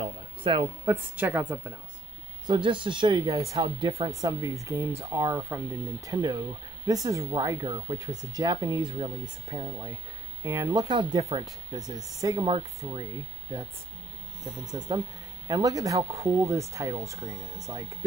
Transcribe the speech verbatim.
Zelda. So let's check out something else. So just to show you guys how different some of these games are from the Nintendo, this is Rygar, which was a Japanese release apparently. And look how different this is. Sega Mark three, that's a different system. And look at how cool this title screen is. Like.